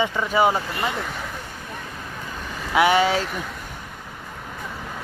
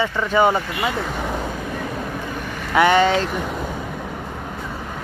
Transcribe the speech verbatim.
ठेवावं लागतात माहिती आहे का.